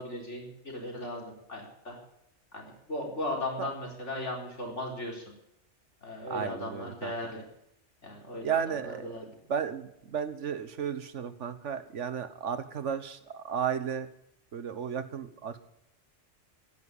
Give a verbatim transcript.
Olabileceğin birileri lazım hayatta. Hani bu, bu adamdan mesela yanlış olmaz diyorsun. Ee, öyle Aynen öyle adamlar kanka. değerli. Yani o öyle Yani adamlar değerli. ben bence şöyle düşünüyorum kanka. Yani arkadaş, aile böyle o yakın